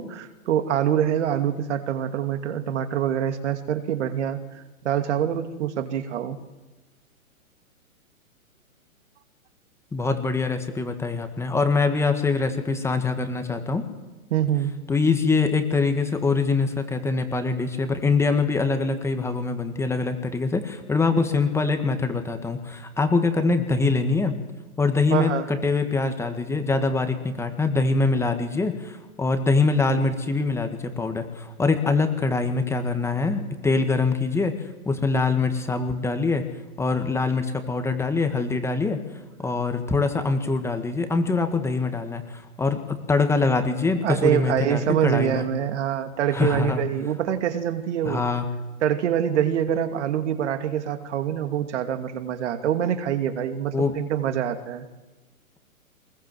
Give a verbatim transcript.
तो आलू रहेगा, आलू के साथ टमाटर वमाटर टमाटर वगैरह स्मैश करके बढ़िया दाल चावल और उसको सब्जी खाओ। बहुत बढ़िया रेसिपी बताई आपने, और मैं भी आपसे एक रेसिपी साझा करना चाहता हूँ। हम्म हम्म। तो इस ये एक तरीके से ओरिजिन इसका कहते हैं नेपाली डिश है, पर इंडिया में भी अलग अलग कई भागों में बनती है अलग अलग तरीके से। बट मैं आपको सिंपल एक मेथड बताता हूँ। आपको क्या करना है, दही लेनी है और दही हाँ में हाँ। कटे हुए प्याज डाल दीजिए, ज़्यादा बारीक नहीं काटना, दही में मिला दीजिए और दही में लाल मिर्ची भी मिला दीजिए पाउडर। और एक अलग कढ़ाई में क्या करना है, तेल गरम कीजिए, उसमें लाल मिर्च साबुत डालिए और लाल मिर्च का पाउडर डालिए, हल्दी डालिए और थोड़ा सा अमचूर डाल दीजिए। अमचूर आपको दही में डालना है और तड़का लगा दीजिए अरे कसूरी मेथी भाई डाल के समझ कढ़ाई गया में। मैं, हाँ तड़के वाली दही वो पता है कैसे जमती है वो। हाँ तड़के वाली दही अगर आप आलू के पराठे के साथ खाओगे ना, वो ज्यादा मतलब मजा आता है, वो मैंने खाई है भाई, वो मतलब एकदम मजा आता है।